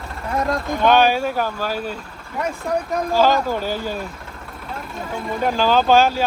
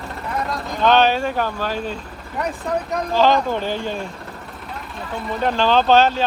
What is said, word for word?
ਹਾਂ ਇਹਦੇ ਕੰਮ ਆ ਇਹਦੇ ਆਹ ਤੋੜਿਆ ਹੀ ਇਹਨੇ ਮੁੰਡਾ ਨਵਾਂ ਪਾਇਆ ਲਿਆ